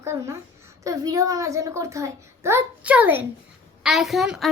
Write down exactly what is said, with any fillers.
না, তো ভিডিও বানানোর জন্য করতে হয়। তো চলেন এখন